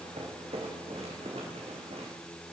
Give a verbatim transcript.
(no speech)